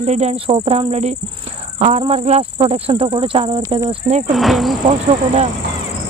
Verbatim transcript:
Lid and super AMOLED armour glass ప్రొటెక్షన్తో కూడా చాలా వరకు అయితే వస్తున్నాయి. ఇక్కడ గేమింగ్ పౌచ్లో కూడా